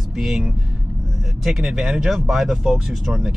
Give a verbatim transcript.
being taken advantage of by the folks who stormed the